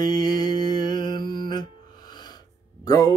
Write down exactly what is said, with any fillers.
Go